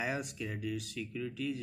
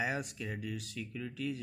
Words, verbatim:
bias credit securities